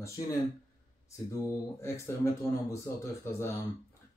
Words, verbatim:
maschinen. Sie du extra Metronom, was auch durch das